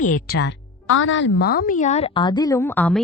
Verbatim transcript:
ஏற்றார். ஆனால் மாமியார் அதிலும் அமை